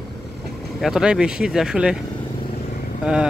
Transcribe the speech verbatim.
এতটাই বেশি যে আসলে